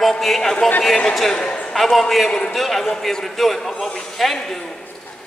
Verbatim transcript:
won't be, I won't be able to, I won't be able to do, I won't be able to do it. But what we can do